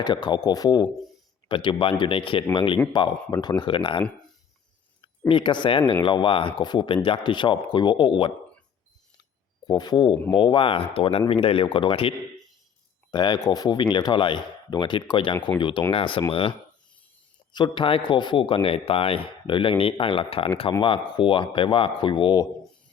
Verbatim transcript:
เทือกเขาโกฟูปัจจุบันอยู่ในเขตเมืองหลิงเป่าบนทนเหอหนานมีกระแสหนึ่งเล่าว่าโกฟูเป็นยักษ์ที่ชอบคุยโอ้อวดโกฟูโม้ว่าตัวนั้นวิ่งได้เร็วกว่าดวงอาทิตย์แต่โกฟูวิ่งเร็วเท่าไหร่ดวงอาทิตย์ก็ยังคงอยู่ตรงหน้าเสมอสุดท้ายโกฟูก็เหนื่อยตายโดยเรื่องนี้อ้างหลักฐานคำว่าคัวแปลว่าคุยโว